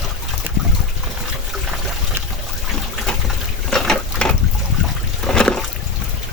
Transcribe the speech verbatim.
(no speech)